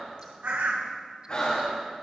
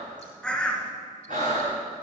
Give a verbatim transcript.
(no speech)